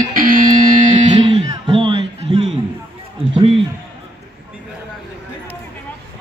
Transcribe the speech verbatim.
Three point lead. Three.